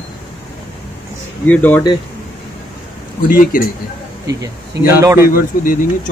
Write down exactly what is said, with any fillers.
ये डॉट है और ये क्रेक है, ठीक है। सिंगल डॉट को दे देंगे